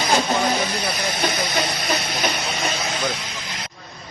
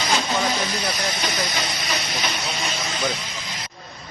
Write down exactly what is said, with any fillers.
मला त्यांनी आता बरं.